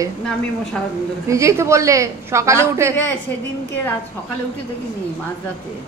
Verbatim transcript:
না আমি সারাদিন ধরে নিজেই তো বললে সকালে উঠে সেদিনকে রাত সকালে উঠে দেখিনি মাঝরাতে